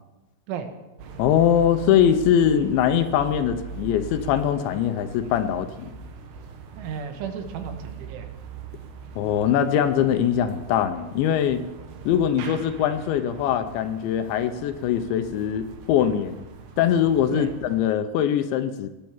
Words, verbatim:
对。哦，所以是哪一方面的产业？是传统产业还是半导体？呃，算是传统产业。哦，那这样真的影响很大呢。因为如果你说是关税的话，感觉还是可以随时豁免，但是如果是整个汇率升值，